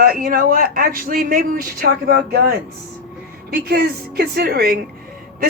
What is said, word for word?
Uh, you know what? Actually, maybe we should talk about guns. Because considering the